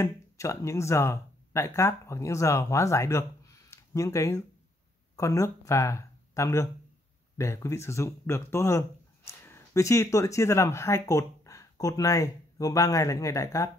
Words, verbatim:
chọn những giờ đại cát hoặc những giờ hóa giải được những cái con nước và tam nương để quý vị sử dụng được tốt hơn. Vị trí tôi đã chia ra làm hai cột. Cột này gồm ba ngày là những ngày đại cát,